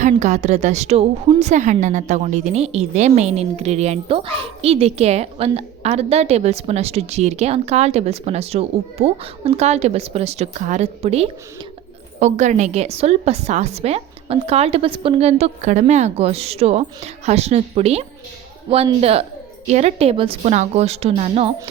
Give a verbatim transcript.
ಹಣ್ಣು ಗಾತ್ರದಷ್ಟು ಹುಣಸೆ ಹಣ್ಣನ್ನು ತಗೊಂಡಿದ್ದೀನಿ. ಇದೇ ಮೇನ್ ಇಂಗ್ರೀಡಿಯೆಂಟು. ಇದಕ್ಕೆ ಒಂದು ಅರ್ಧ ಟೇಬಲ್ ಸ್ಪೂನಷ್ಟು ಜೀರಿಗೆ, ಒಂದು ಕಾಲು ಟೇಬಲ್ ಸ್ಪೂನಷ್ಟು ಉಪ್ಪು, ಒಂದು ಕಾಲು ಟೇಬಲ್ ಸ್ಪೂನಷ್ಟು ಖಾರದ ಪುಡಿ, ಒಗ್ಗರಣೆಗೆ ಸ್ವಲ್ಪ ಸಾಸಿವೆ, ಒಂದು ಕಾಲು ಟೇಬಲ್ ಸ್ಪೂನ್ಗಂತೂ ಕಡಿಮೆ ಆಗುವಷ್ಟು ಅರಿಶಿಣದ ಪುಡಿ, ಒಂದು ಎರಡು ಟೇಬಲ್ ಸ್ಪೂನ್ ಆಗುವಷ್ಟು ನಾನು